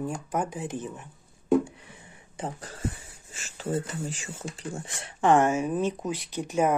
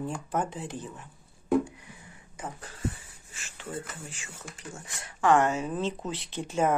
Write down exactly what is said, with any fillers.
мне подарила. Так, что я там еще купила? А, микуськи для